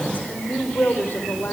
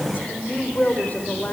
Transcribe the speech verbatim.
new builders of the last